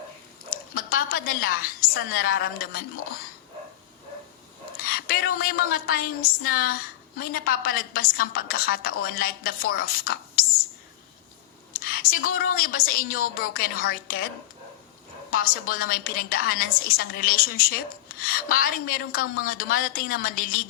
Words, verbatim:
magpapadala sa nararamdaman mo. Pero may mga times na may napapalagpas kang pagkakataon like the Four of Cups. Siguro ang iba sa inyo broken-hearted. Possible na may pinagdaanan sa isang relationship. Maaring meron kang mga dumadating na manlilig